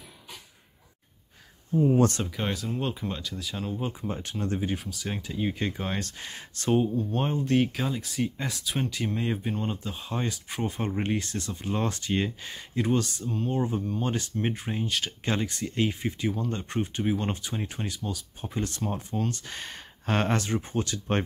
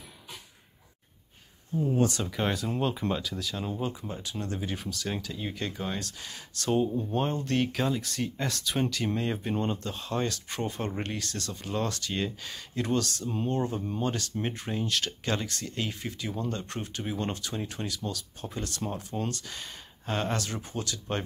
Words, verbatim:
What's up guys, and welcome back to the channel. Welcome back to another video from Sailing Tech U K guys. So while the Galaxy S twenty may have been one of the highest profile releases of last year, it was more of a modest mid-ranged Galaxy A fifty-one that proved to be one of twenty twenty's most popular smartphones. Uh, as reported by